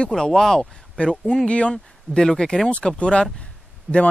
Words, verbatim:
película, wow, pero un guión de lo que queremos capturar de manera